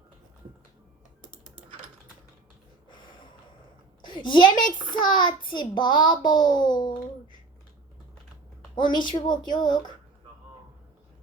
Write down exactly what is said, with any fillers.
Yemek saati baboş. Oğlum hiçbir bok yok.